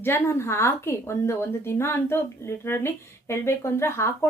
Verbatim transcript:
ನಿಜ ನಾನು ಹಾಕಿ ಒಂದು ಒಂದು ದಿನ ಅಂತೂ ಲಿಟ್ರಲಿ ಹೇಳಬೇಕು ಅಂದರೆ ಹಾಕೋ